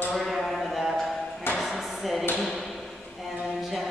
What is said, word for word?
Lower down into that nice and steady. And then gently